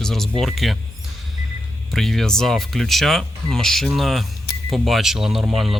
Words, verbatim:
З розборки прив'язав ключа, машина побачила нормально